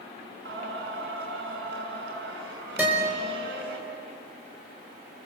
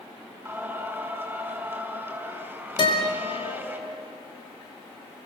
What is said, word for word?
(no speech)